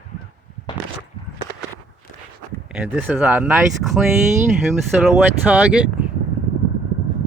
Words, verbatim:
And this is our nice clean human silhouette target.